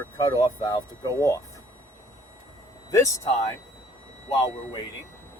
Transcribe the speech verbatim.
cutoff valve to go off. This time, while we're waiting,